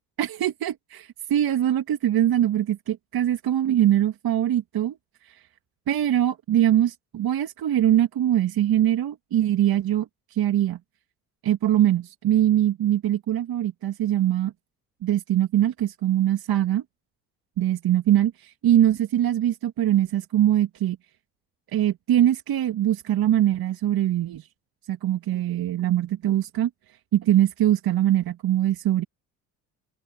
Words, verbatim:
Sí, eso es lo que estoy pensando, porque es que casi es como mi género favorito, pero digamos, voy a escoger una como de ese género y diría yo, ¿qué haría? Eh, por lo menos, mi, mi, mi película favorita se llama Destino Final, que es como una saga de Destino Final, y no sé si la has visto, pero en esa es como de que eh, tienes que buscar la manera de sobrevivir, o sea, como que la muerte te busca y tienes que buscar la manera como de sobrevivir.